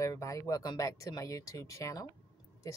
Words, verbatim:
Everybody, welcome back to my YouTube channel. This